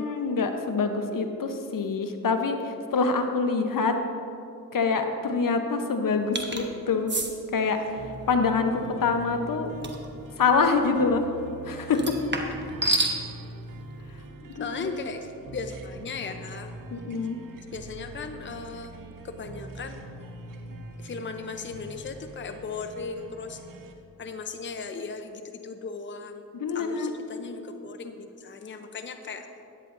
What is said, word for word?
nggak sebagus itu sih. Tapi setelah aku lihat, kayak ternyata sebagus itu. Kayak pandanganku pertama tuh salah gitu loh. Soalnya kayak biasanya ya, mm-hmm. biasanya kan uh, kebanyakan film animasi Indonesia itu kayak boring, terus animasinya ya ya gitu-gitu doang, alur ceritanya juga boring misalnya, makanya kayak